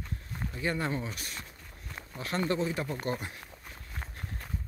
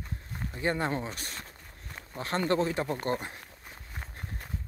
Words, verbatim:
Aquí andamos, bajando poquito a poco.